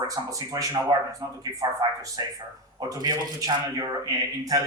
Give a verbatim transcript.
for example, situational awareness, not to keep firefighters safer, or to be able to channel your uh, intelligence